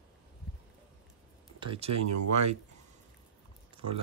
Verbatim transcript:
titanium white